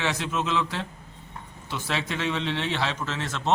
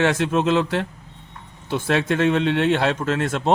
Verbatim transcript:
reciprocal होते हैं, तो सेक थीटा की वैल्यू जाएगी हाइपोटेन्यूस अपॉन